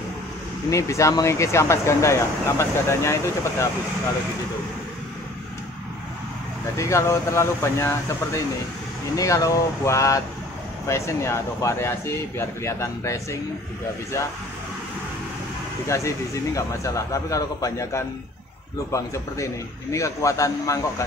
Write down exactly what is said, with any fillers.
Ini bisa mengikis kampas ganda ya, kampas gandanya itu cepat habis kalau di situ. Jadi kalau terlalu banyak seperti ini, ini kalau buat fashion ya atau variasi biar kelihatan racing juga bisa dikasih di sini nggak masalah. Tapi kalau kebanyakan lubang seperti ini, ini kekuatan mangkok